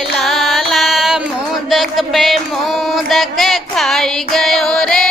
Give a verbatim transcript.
लाला मोदक बे मोदक खाई गयो रे।